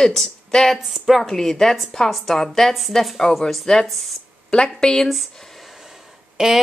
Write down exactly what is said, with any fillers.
It, that's broccoli, that's pasta, that's leftovers, that's black beans, and